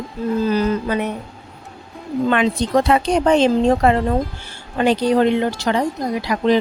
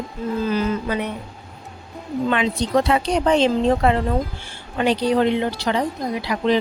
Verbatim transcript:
মানে মানসিকও থাকে বা এমনিও কারণেও অনেকেই হরির লোট ছড়ায়। তো আগে ঠাকুরের